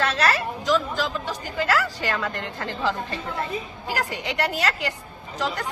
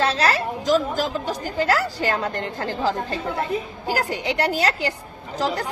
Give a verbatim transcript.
জায়গায় জোর জবরদস্তি করে সে আমাদের এখানে ঘর উঠাইতে যায়। ঠিক আছে, এটা নিয়ে কেস চলতেছে।